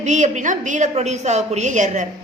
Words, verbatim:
B அப்படின்னா பில produce ஆகக்கூடிய எரர்.